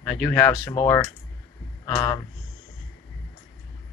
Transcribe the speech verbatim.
I do have some more um,